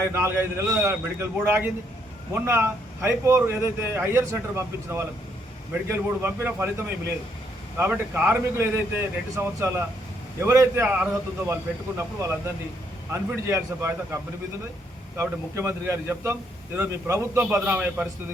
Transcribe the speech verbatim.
నాలుగైదు నెలల medical board ఆగింది. మొన్న హైపోర్ ఏదైతే హయ్యర్ సెంటర్ పంపించిన వాళ్ళకు మెడికల్ బోర్డు పంపిన ఫలితం ఏమి లేదు. కాబట్టి కార్మికులు ఏదైతే రెండు సంవత్సరాల ఎవరైతే అర్హత ఉందో వాళ్ళు పెట్టుకున్నప్పుడు వాళ్ళందరినీ అన్ఫిట్ చేయాల్సిన బాధ్యత కంపెనీ మీద ఉంది. కాబట్టి ముఖ్యమంత్రి గారికి చెప్తాం, ఈరోజు మీ ప్రభుత్వం బదనామయ్యే పరిస్థితి